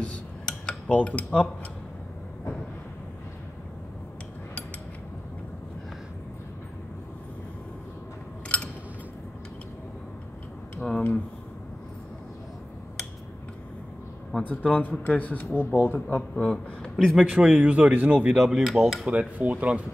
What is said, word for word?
bolted up. Um, once the transfer case is all bolted up, uh, please make sure you use the original V W bolts for that four transfer